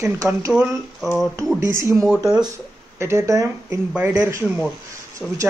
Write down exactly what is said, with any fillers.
can control uh, two D C motors at a time in bidirectional mode, so which are